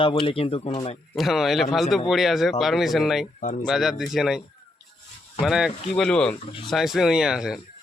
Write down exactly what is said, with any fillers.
বলে কিন্তু কোনো নাই, হ্যাঁ এলে ফালতু পড়ে আছে, পারমিশন নাই, বাজার দিছে নাই, মানে কি বলবো সাইন্সে হইয়া আছে।